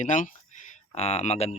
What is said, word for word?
ng uh, maganda